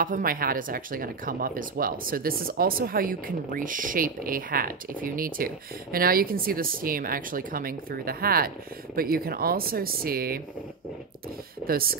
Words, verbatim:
top of my hat is actually going to come up as well. So this is also how you can reshape a hat if you need to. And now you can see the steam actually coming through the hat, but you can also see those